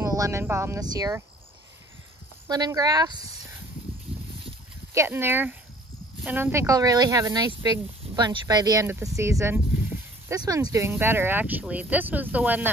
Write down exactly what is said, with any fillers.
lemon balm this year. Lemongrass, getting there. I don't think I'll really have a nice big bunch by the end of the season. This one's doing better actually. This was the one that